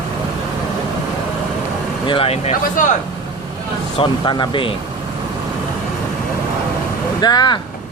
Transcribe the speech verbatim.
Ini Line S. Apa Son? Son Tanabe. Udah.